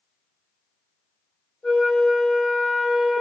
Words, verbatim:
(no speech)